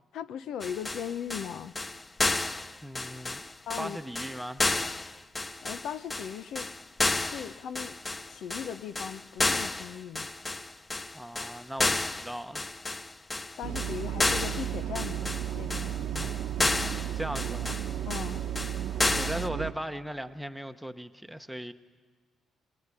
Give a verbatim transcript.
它不是有一个监狱吗？嗯，巴士底狱吗？哎，巴士底狱是是他们洗浴的地方，不是监狱吗？啊，那我不知道。巴士底狱还是个地铁站的。这样子吗？嗯。但是我在巴黎那两天没有坐地铁，所以